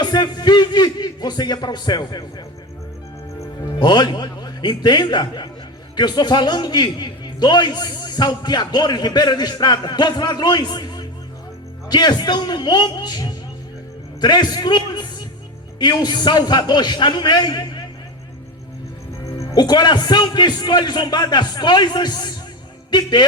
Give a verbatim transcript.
você vive, você ia para o céu. Olhe, entenda que eu estou falando de dois salteadores de beira de estrada, dois ladrões que estão no monte, três cruzes, e o Salvador está no meio. O coração que escolhe zombar das coisas de Deus